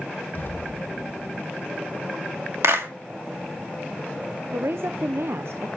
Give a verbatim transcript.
The raise up your mask.